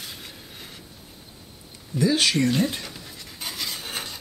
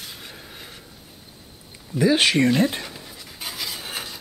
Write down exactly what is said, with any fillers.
This unit